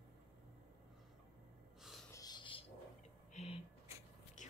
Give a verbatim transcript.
今日